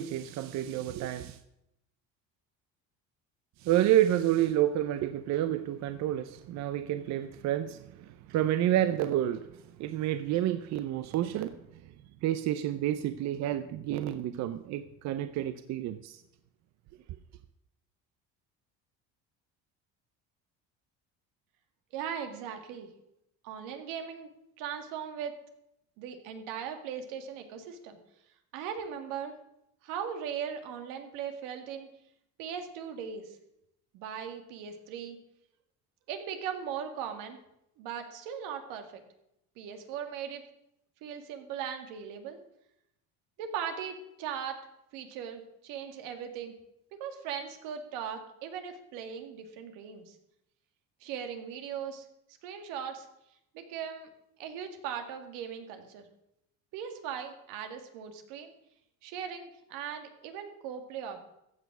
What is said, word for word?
changed completely over time. Earlier it was only local multiplayer with two controllers. Now we can play with friends from anywhere in the world. It made gaming feel more social. PlayStation basically helped gaming become a connected experience. Yeah, exactly. Online gaming transformed with the entire PlayStation ecosystem. I remember how rare online play felt in P S two days. By P S three, it became more common, but still not perfect. P S four made it feel simple and reliable. The party chat feature changed everything because friends could talk even if playing different games. Sharing videos, screenshots became a huge part of gaming culture. P S five added smooth screen sharing and even co-play op-